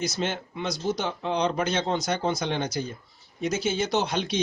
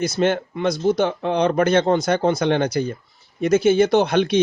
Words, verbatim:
इसमें मजबूत और बढ़िया कौन सा है, कौन सा लेना चाहिए। ये देखिए, ये तो हल्की